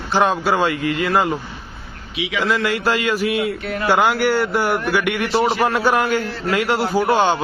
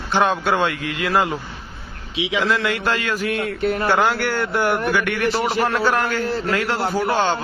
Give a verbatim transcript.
ਖਰਾਬ ਕਰਵਾਈ ਗਈ ਜੀ ਇਹਨਾਂ ਵੱਲੋਂ। ਕਹਿੰਦੇ ਨਹੀਂ ਤਾਂ ਜੀ ਅਸੀਂ ਕਰਾਂਗੇ ਗੱਡੀ ਦੀ ਤੋੜ ਭੰਨ ਕਰਾਂਗੇ, ਨਹੀਂ ਤਾਂ ਤੂੰ ਫੋਟੋ ਆਪ